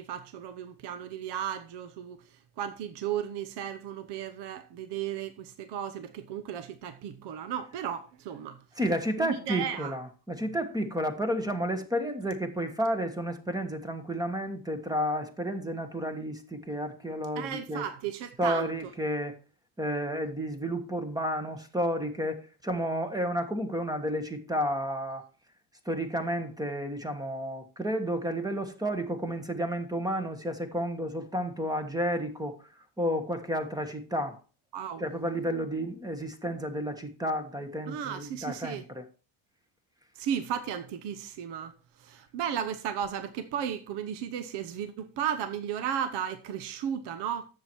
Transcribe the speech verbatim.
faccio proprio un piano di viaggio su quanti giorni servono per vedere queste cose, perché comunque la città è piccola, no? Però, insomma... Sì, la città è piccola, la città è piccola, però diciamo le esperienze che puoi fare sono esperienze tranquillamente tra esperienze naturalistiche, archeologiche, eh, infatti, c'è storiche, eh, di sviluppo urbano, storiche. Diciamo, è una, comunque una delle città... Storicamente, diciamo, credo che a livello storico come insediamento umano sia secondo soltanto a Gerico o qualche altra città, wow. Cioè proprio a livello di esistenza della città dai tempi, ah, sì, da sì, sempre. Sì. Sì, infatti è antichissima. Bella questa cosa, perché poi, come dici te, si è sviluppata, migliorata e cresciuta, no?